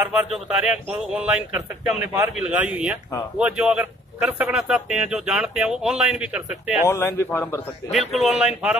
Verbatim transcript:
बार बार जो बता रहे हैं ऑनलाइन कर सकते हैं, हमने बाहर भी लगाई हुई है। हाँ। वो जो अगर कर सकना चाहते हैं, जो जानते हैं, वो ऑनलाइन भी कर सकते हैं, ऑनलाइन भी फॉर्म भर सकते हैं। बिल्कुल ऑनलाइन फॉर्म